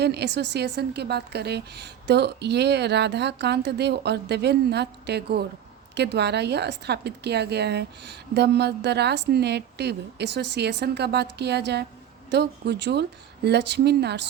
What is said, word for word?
Association की बात करें तो ये राधा कांत देव और देवेंद्रनाथ टैगोर के द्वारा यह स्थापित किया गया है। द मद्रास नेटिव एसोसिएशन का बात किया जाए तो कुजुल लक्ष्मी नारायण